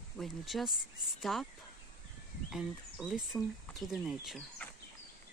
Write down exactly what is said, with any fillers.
when you just stop and listen to the nature.